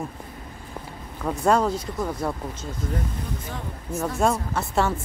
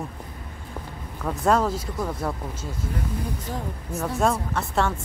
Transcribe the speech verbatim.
К вокзалу. Здесь какой вокзал получается? Не вокзал. Не вокзал, а станция.